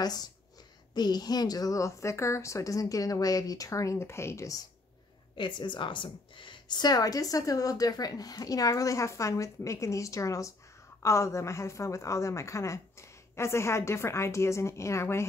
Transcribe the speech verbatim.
the hinge is a little thicker so it doesn't get in the way of you turning the pages. It's, it's awesome. So I did something a little different. You know, I really have fun with making these journals. All of them. I had fun with all of them. I kind of, as I had different ideas, and, and I went ahead